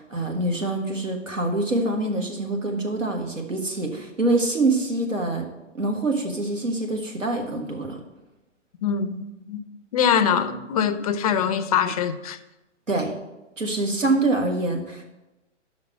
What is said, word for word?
呃，女生就是考虑这方面的事情会更周到一些，比起因为信息的能获取这些信息的渠道也更多了。嗯，恋爱脑会不太容易发生。对，就是相对而言，